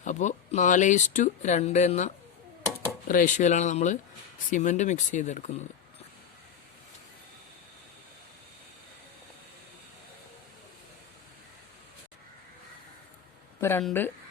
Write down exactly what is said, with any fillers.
അപ്പോൾ നാല് ഈസ്റ്റു രണ്ട് എന്ന റേഷ്യോയിലാണ് നമ്മൾ സിമൻറ്റ് മിക്സ് ചെയ്തെടുക്കുന്നത്. ഇപ്പോൾ രണ്ട്